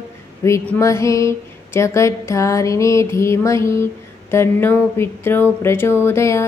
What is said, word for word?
विद्महे जगद्धारिणे धीमहि तन्नो पितरो प्रचोदयात्।